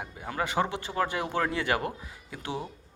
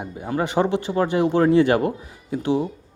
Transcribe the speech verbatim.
থাকবে। আমরা সর্বোচ্চ পর্যায়ে উপরে নিয়ে যাব, কিন্তু